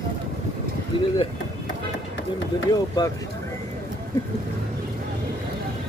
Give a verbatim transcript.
Yine de dün dönüyor bak.